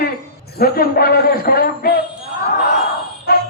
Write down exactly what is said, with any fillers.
নতুন বাংলাদেশ গড়ে উঠবে।